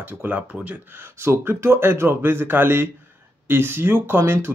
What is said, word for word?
particular project. So crypto airdrop basically is you coming to